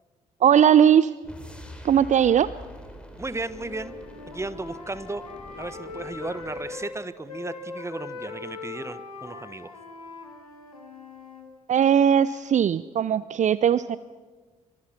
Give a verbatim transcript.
Hola Luis, ¿cómo te ha ido? Muy bien, muy bien. Aquí ando buscando a ver si me puedes ayudar una receta de comida típica colombiana que me pidieron unos amigos. Eh, sí, como que te gusta.